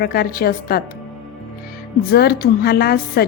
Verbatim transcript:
प्रकारचे असतात. जर तुम्हाला